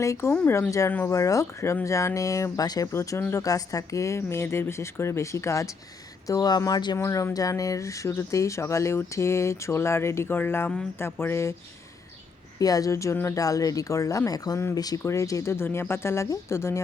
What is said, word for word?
আসসালামাইকুম, রমজান মোবারক। রমজানে বাসায় প্রচণ্ড কাজ থাকে, মেয়েদের বিশেষ করে বেশি কাজ। তো আমার যেমন রমজানের শুরুতেই সকালে উঠে ছোলা রেডি করলাম, তারপরে পেঁয়াজের জন্য ডাল রেডি করলাম। এখন বেশি করে যেহেতু ধনিয়া পাতা লাগে, তো ধনিয়া